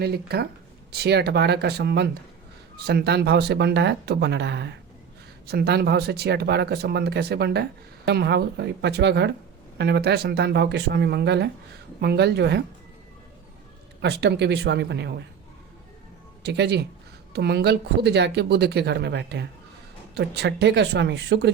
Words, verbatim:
ने लिखा छः आठ बारह का संबंध संतान भाव से बन रहा है तो बन रहा है। संतान भाव से छः आठ बारह का संबंध कैसे बन रहा है? सम हाउ पाँचवा घर मैंने बताया संतान भाव के स्वामी मंगल है। मंगल जो है अष्टम के भी स्वामी बने हुए हैं, ठीक है जी। तो मंगल खुद जाके बुध के घर में बैठे हैं। तो छठे का स्वामी शुक्र